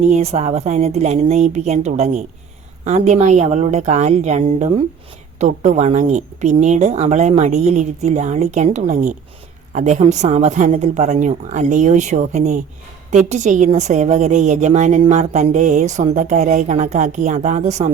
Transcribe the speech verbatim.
ിയെ സാവധാനത്തിൽ അനുനയിപ്പിക്കാൻ തുടങ്ങി. ആദ്യമായി അവളുടെ കാൽ രണ്ടും തൊട്ടു വണങ്ങി. പിന്നീട് അവളെ മടിയിലിരുത്തി ലാളിക്കാൻ തുടങ്ങി. അദ്ദേഹം സാവധാനത്തിൽ പറഞ്ഞു, അല്ലയോ ശോഭനെ, തെറ്റ് ചെയ്യുന്ന സേവകരെ യജമാനന്മാർ തൻ്റെ സ്വന്തക്കാരായി കണക്കാക്കി അതാത്